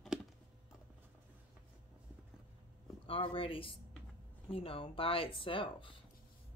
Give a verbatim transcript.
already, you know, by itself.